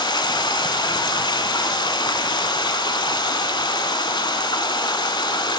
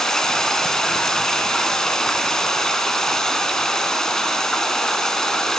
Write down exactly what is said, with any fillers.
(no speech)